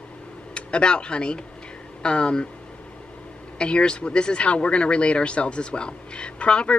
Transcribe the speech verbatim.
about honey. Um, and here's, this is how we're going to relate ourselves as well. Proverbs